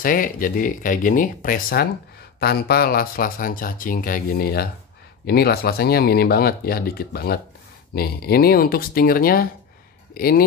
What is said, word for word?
C, jadi kayak gini, presan tanpa las-lasan cacing kayak gini ya. Ini las-lasannya mini banget ya, dikit banget. Nih, ini untuk stingernya ini